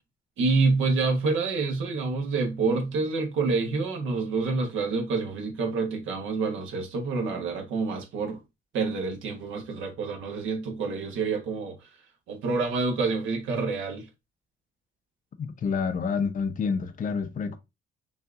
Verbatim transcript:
Y pues ya fuera de eso, digamos, deportes del colegio, nosotros en las clases de educación física practicábamos baloncesto, pero la verdad era como más por perder el tiempo más que otra cosa. No sé si en tu colegio sí había como un programa de educación física real. Claro, ah, no entiendo, claro, es por ahí